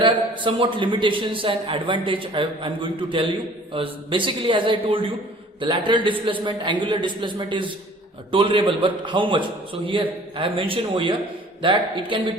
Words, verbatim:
There are somewhat limitations and advantage I am going to tell you. Uh, basically, as I told you, the lateral displacement, angular displacement is uh, tolerable, but how much? So here I have mentioned over here that it can be